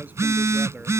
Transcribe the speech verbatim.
husband or brother.